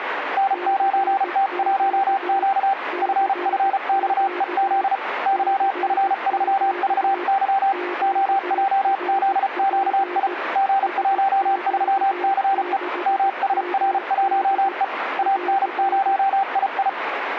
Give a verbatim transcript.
(no speech)